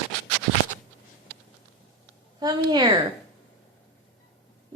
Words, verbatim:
Come here.